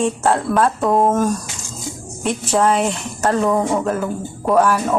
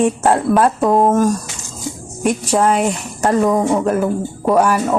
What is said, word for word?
batong, pichay, talong o galungkuan o